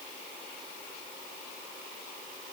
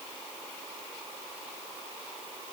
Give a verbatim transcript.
(no speech)